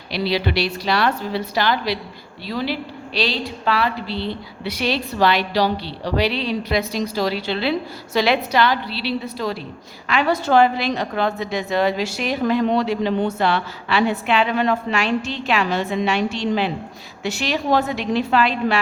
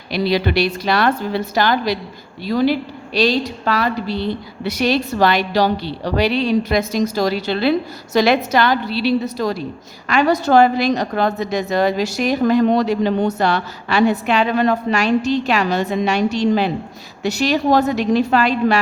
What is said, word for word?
In your today's class, we will start with Unit eight, Part B, The Sheikh's White Donkey. A very interesting story, children. So let's start reading the story. I was traveling across the desert with Sheikh Mahmud ibn Musa and his caravan of ninety camels and nineteen men. The Sheikh was a dignified man